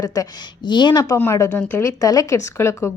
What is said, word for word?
ಬರುತ್ತೆ. ಏನಪ್ಪ ಮಾಡೋದು ಅಂತೇಳಿ ತಲೆ ಕೆಡಿಸ್ಕೊಳ್ಳೋಕೆ ಹೋಗಿ